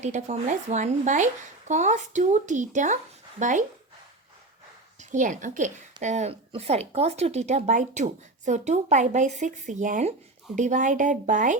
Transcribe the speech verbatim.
theta formula is one by cos two theta by n. Okay, uh, sorry, cos two theta by two. So two pi by six n divided by